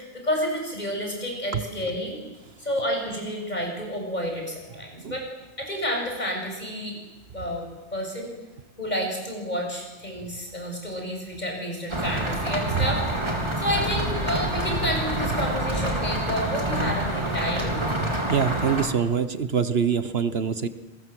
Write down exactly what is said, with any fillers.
because if it's realistic and scary, so I usually try to avoid it sometimes. But I think I'm the fantasy uh, person who likes to watch things, uh, stories which are based on fantasy and stuff. So I think uh, we can continue this conversation later. Hope you had a good time. Yeah, thank you so much. It was really a fun conversation.